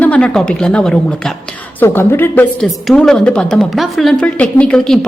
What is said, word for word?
இந்த மாதிரி டாபிக்ல இருந்து வரும் உங்களுக்கு. ஸோ கம்ப்யூட்டர் பேஸ்ட் டெஸ்ட் டூல வந்து பார்த்தோம் அப்படின்னா ஃபுல் அண்ட் ஃபுல் டெக்னிக்கலுக்கு